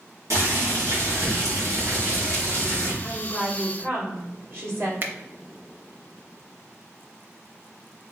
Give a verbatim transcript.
"I'm glad you've come," she said.